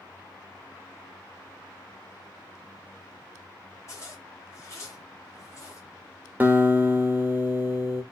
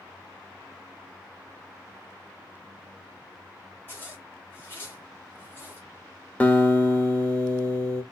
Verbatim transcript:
(no speech)